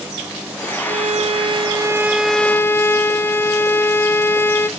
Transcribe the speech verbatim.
(no speech)